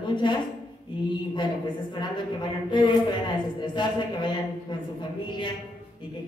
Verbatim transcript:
Muchas, y bueno, pues esperando que vayan todos, que vayan a desestresarse, que vayan con su familia y que